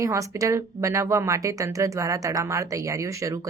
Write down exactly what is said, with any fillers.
hospital બનાવવા માટે તંત્ર દ્વારા તડામાર તૈયારીઓ શરૂ કરી